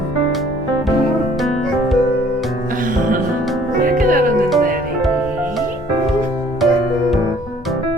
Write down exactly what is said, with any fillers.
이렇게 잘하는데,